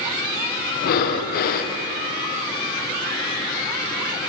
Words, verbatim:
(no speech)